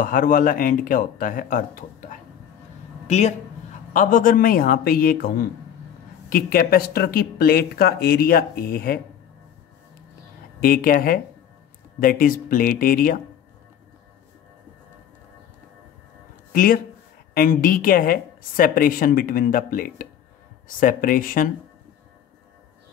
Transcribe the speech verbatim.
बाहर वाला एंड क्या होता है, अर्थ होता है। क्लियर। अब अगर मैं यहां पे ये कहूं कि कैपेसिटर की प्लेट का एरिया ए है, ए क्या है, that is plate area. Clear. And D क्या है, separation between the plate, separation